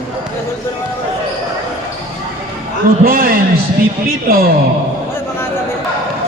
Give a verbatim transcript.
Two points, Pipito.